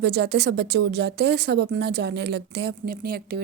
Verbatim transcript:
बजाते सब बच्चे उठ जाते हैं, सब अपना जाने लगते हैं अपनी अपनी एक्टिविटी